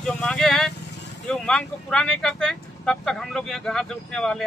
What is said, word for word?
जो मांगे हैं ये मांग को पूरा नहीं करते तब तक हम लोग यहाँ घर से उठने वाले हैं।